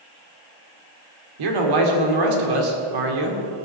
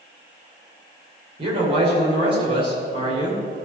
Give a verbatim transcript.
You're no wiser than the rest of us, are you?